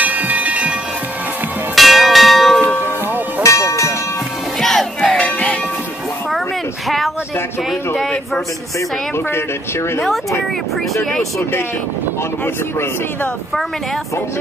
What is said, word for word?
Paladin Game Day versus Sanford Military Appreciation Day. As you can see, the Furman S